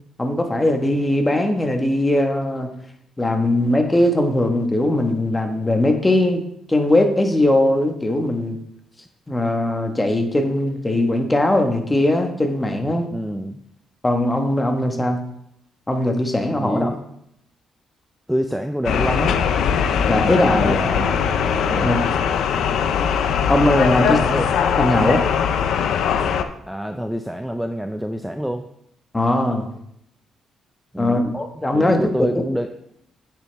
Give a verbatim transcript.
không có phải là đi bán hay là đi ờ, làm mấy cái thông thường, kiểu mình làm về mấy cái trang web ét i ô, kiểu mình ờ, chạy trên chạy quảng cáo rồi này kia á, trên mạng á. Ừ. Còn ông ông là sao, ông là thủy sản ở họ đâu? Thì thủy sản của Đặng Long á. Là thế là ông là làm thủy sản ngành nào á? À, thợ thủy sản là bên ngành nuôi trồng thủy sản luôn. Ờ. Ờ, ông nói Trước tôi cũng đi